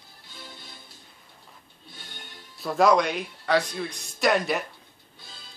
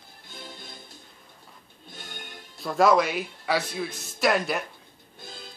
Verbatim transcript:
So that way, as you extend it,